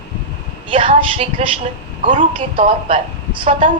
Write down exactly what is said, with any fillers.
यहाँ श्री कृष्ण गुरु के तौर पर स्वतंत्र